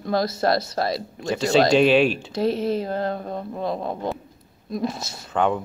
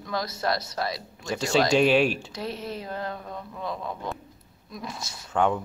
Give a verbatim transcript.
Most satisfied with your life? You have to say day eight. Day eight. Uh, blah, blah, blah. Probably.